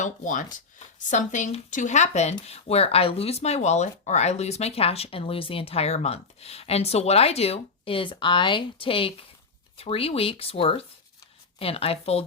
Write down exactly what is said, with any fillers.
don't want something to happen where I lose my wallet or I lose my cash and lose the entire month. And so what I do is I take three weeks worth and I fold